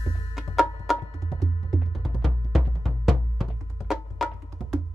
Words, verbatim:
(no speech)